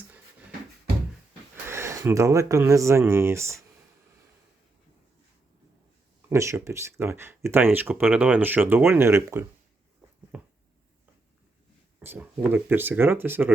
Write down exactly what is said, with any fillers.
Далеко не заніс. Ну що, Персик, давай. Вітанечко передавай. Ну що, довольний рибкою? Все, буде Персик гратися.